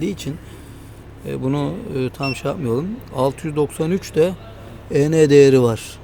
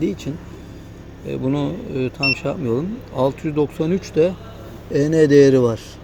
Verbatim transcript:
için bunu tam şey yapmayalım. altı yüz doksan üç de E N değeri var.